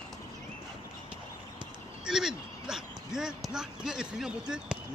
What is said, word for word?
Élimine. Là, viens, là, viens et finis en beauté.